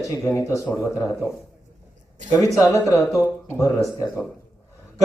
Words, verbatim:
त्याची गणितं सोडवत राहतो. कवी चालत राहतो भर रस्त्यातून.